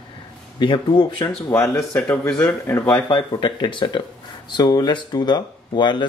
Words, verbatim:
We have two options, wireless setup wizard and Wi-Fi protected setup. So let's do the wireless